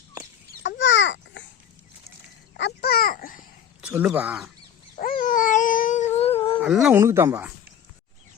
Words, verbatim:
அப்பா அப்பா சொல்லுப்பா எல்லாம் உனக்கு தான்பா